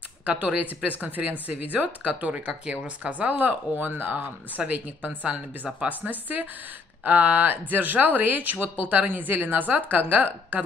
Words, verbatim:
который эти пресс-конференции ведет, который, как я уже сказала, он советник по национальной безопасности, держал речь вот полторы недели назад, когда,